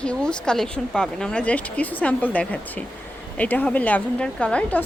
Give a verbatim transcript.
Huge collection পাবেন। আমরা just কিছু স্যাম্পল দেখাচ্ছি। এটা হবে ল্যাভেন্ডার কালার, এটা